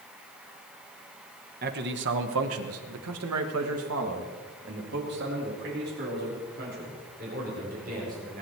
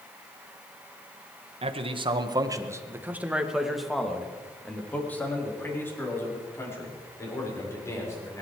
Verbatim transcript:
After these solemn functions, the customary pleasures followed, and the Pope summoned the prettiest girls of the country and ordered them to dance in the